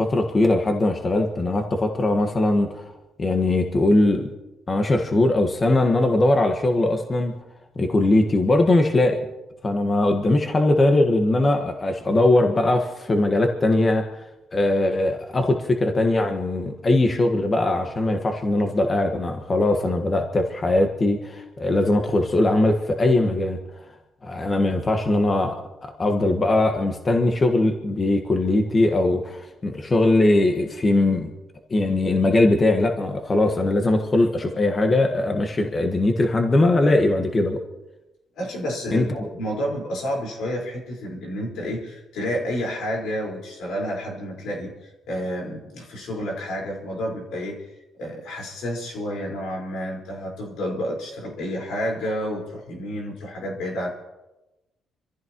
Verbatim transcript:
فترة طويلة لحد ما اشتغلت. أنا قعدت فترة مثلا، يعني تقول عشر شهور أو سنة، إن أنا بدور على شغل أصلا بكليتي وبرضه مش لاقي. فأنا ما قداميش حل تاني غير إن أنا أش- أدور بقى في مجالات تانية، آه، اخد فكرة تانية عن اي شغل بقى، عشان ما ينفعش ان انا افضل قاعد. انا خلاص انا بدأت في حياتي، آه، لازم ادخل سوق العمل في اي مجال. انا ما ينفعش ان انا افضل بقى مستني شغل بكليتي او شغل في م- يعني المجال بتاعي. لا خلاص، انا لازم ادخل اشوف اي حاجة امشي دنيتي لحد ما الاقي بعد كده بقى. ماشي، بس انت المو- الموضوع بيبقى صعب شوية في حتة إن, إن أنت إيه تلاقي أي حاجة وتشتغلها لحد ما تلاقي آم، في شغلك حاجة. الموضوع بيبقى إيه آه، حساس شوية نوعا ما. أنت هتفضل بقى تشتغل أي حاجة وتروح يمين وتروح حاجات بعيدة عنك.